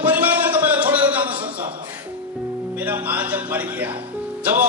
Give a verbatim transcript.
परिवार ने तो मेरा छोड़ेगा जाना संसार। मेरा माँ जब मर गया, जब